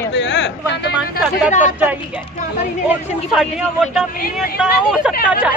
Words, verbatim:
भगवंत मान साडा कर्जा ही है, साडियां वोटां मिलियां तां ओह सत्ता च